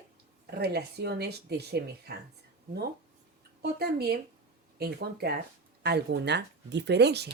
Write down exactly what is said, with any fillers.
relaciones de semejanza, ¿no? O también encontrar alguna diferencia.